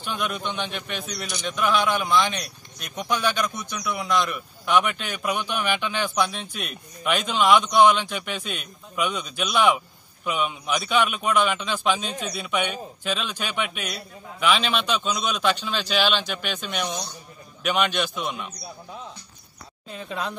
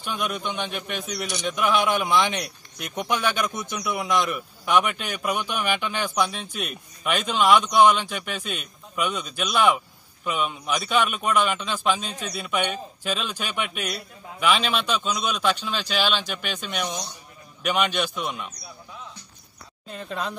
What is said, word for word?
నష్టం జరుగుతుందని చెప్పేసి వీళ్ళు నిద్రాహారాలు మాని ఈ కుప్పల దగ్గర కూర్చుంటూ ఉన్నారు. కాబట్టి ప్రభుత్వం వెంటనే స్పందించి రైతులను ఆదుకోవాలని చెప్పేసి జిల్లా అధికారులు కూడా వెంటనే స్పందించి దీనిపై చర్యలు చేపట్టి ధాన్యమంతా కొనుగోలు తక్షణమే చేయాలని చెప్పేసి మేము డిమాండ్ చేస్తూ ఉన్నాం.